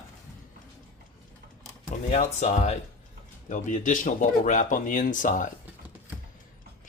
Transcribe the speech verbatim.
on the outside. There'll be additional bubble wrap on the inside.